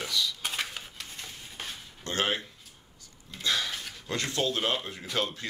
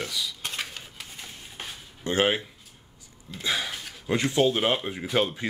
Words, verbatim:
this. Okay? Once you fold it up, as you can tell, the piece